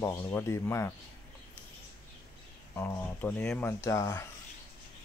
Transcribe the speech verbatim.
บอกเลยว่าดีมากอ๋อตัวนี้มันจะ